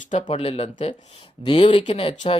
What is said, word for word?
ಇಷ್ಟಪಡಲಿಲ್ಲಂತೆ. ದೇವರಿಗಿಂತ ಹೆಚ್ಚಾಗಿ